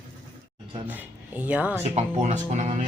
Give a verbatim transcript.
Sana. Ayan. Kasi pangpunas ko ng ano